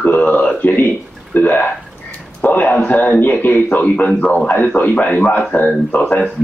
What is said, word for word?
个决定，对不对？走两层你也可以走一分钟，还是走一百零八层走三十